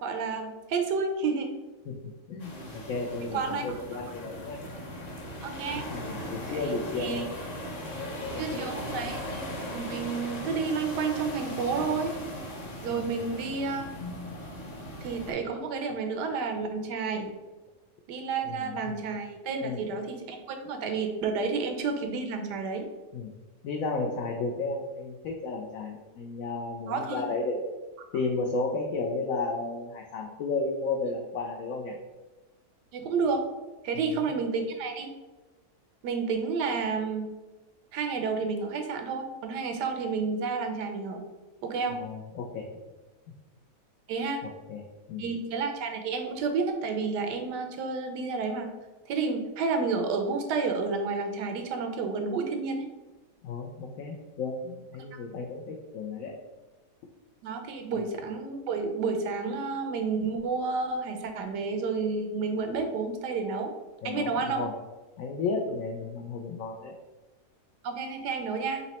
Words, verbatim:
gọi là, hên xui. Ô kê, Đi tôi qua cảm anh. ơn bạn về lời nhá. Ô kê. Buổi trưa, Thì buổi chiều. thì trưa chiều hôm đấy mình cứ đi loanh quanh trong thành phố thôi, rồi mình đi, ơ thì tại vì có một cái điểm này nữa là làng chài, đi la ra Ừm. làng chài, tên là gì đó thì em quên mất rồi, tại vì đợt đấy thì em chưa kịp đi làng chài đấy. Ừm, đi ra làng chài được đấy em, anh thích ra làng chài, anh, a, muốn Đó thì ra đấy để tìm một số cái, kiểu như là, hải sản tươi mua về làm quà được không nhỉ? Thế cũng được. Thế thì không thì mình tính như này đi, mình tính là hai ngày đầu thì mình ở khách sạn thôi, còn hai ngày sau thì mình ra làng chài mình ở, ô kê Ờ, không? ô kê. Thế ha. Ô kê, ừm. Thì cái làng chài này thì em cũng chưa biết á, tại vì là em, ơ, chưa đi ra đấy mà. Thế thì hay là mình ở ở homestay ở là ngoài làng chài đi cho nó, kiểu, gần gũi thiên nhiên ấy. Ờ, ô kê, được, Được anh thì không? anh cũng thích kiểu này đấy. Đó, thì buổi sáng buổi buổi sáng, ơ, mình mua hải sản về rồi mình mượn bếp của homestay để nấu. Anh biết nấu Ngon, ăn không? ngon, anh biết, cái này ngon đấy. Ô kê, thế thế anh nấu nha.